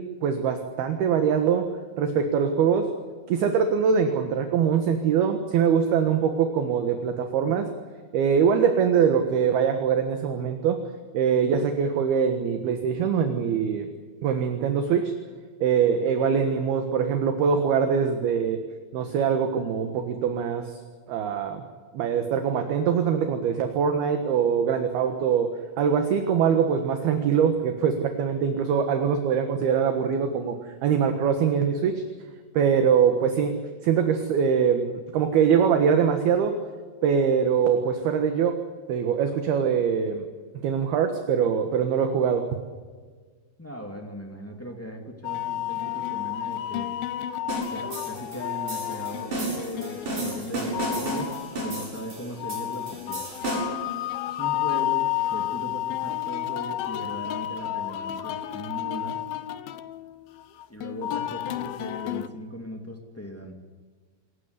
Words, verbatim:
pues bastante variado respecto a los juegos, quizá tratando de encontrar como un sentido. Sí me gustan un poco como de plataformas, eh, igual depende de lo que vaya a jugar en ese momento, eh, ya sea que juegue en mi PlayStation o en mi, o en mi Nintendo Switch, eh, igual en mi mood, por ejemplo, puedo jugar desde, no sé, algo como un poquito más, uh, vaya a estar como atento, justamente como te decía, Fortnite o Grand Theft Auto, algo así, como algo pues más tranquilo, que pues prácticamente incluso algunos podrían considerar aburrido, como Animal Crossing en mi Switch. Pero pues sí, siento que es eh, como que llego a variar demasiado, pero pues fuera de ello, te digo, he escuchado de Kingdom Hearts, pero, pero no lo he jugado. No, bueno, me imagino que lo que has escuchado es un técnico que casi que hay en el creador, que no sabe cómo seguirlo, porque es un juego que tú te puedes pasar todo el juego y verdaderamente la relevancia es nula, y luego otras cosas que en cinco minutos te dan.